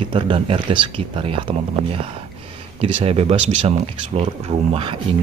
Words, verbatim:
sekitar dan R T sekitar ya teman-teman ya. Jadi saya bebas bisa mengeksplor rumah ini.